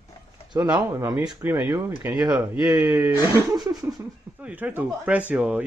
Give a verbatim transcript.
So now when mommy scream at you, you can hear her. Yay! So you try to no, press your